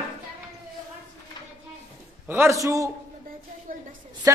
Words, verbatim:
غرس